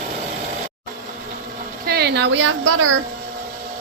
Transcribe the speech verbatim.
Okay, now we have butter.